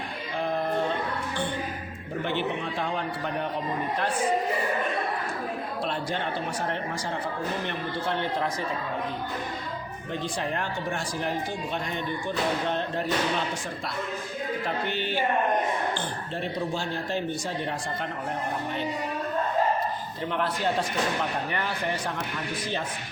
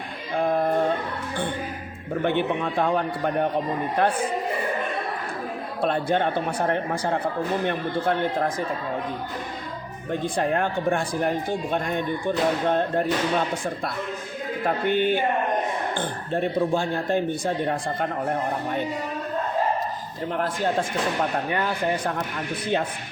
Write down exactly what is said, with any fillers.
uh, berbagi pengetahuan kepada komunitas pelajar atau masyarakat umum yang membutuhkan literasi teknologi. Bagi saya, keberhasilan itu bukan hanya diukur dari jumlah peserta, tetapi dari perubahan nyata yang bisa dirasakan oleh orang lain. Terima kasih atas kesempatannya. Saya sangat antusias